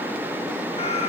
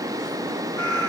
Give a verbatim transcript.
(no speech)